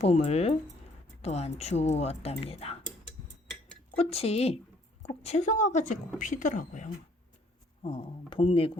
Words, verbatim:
기쁨을 또한 주었답니다. 꽃이 꼭 채송화같이 꼭 피더라고요. 어, 복내고